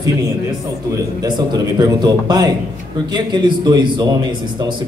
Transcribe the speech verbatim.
Filhinha dessa altura, dessa altura me perguntou: pai, por que aqueles dois homens estão se